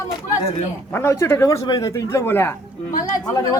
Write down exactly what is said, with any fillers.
మొన్న వచ్చి రివర్స్ పోయింది అయితే ఇంట్లో పోలే మళ్ళీ